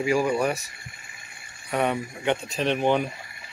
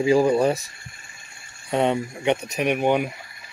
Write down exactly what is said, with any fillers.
maybe a little bit less. Um, I got the tinted one.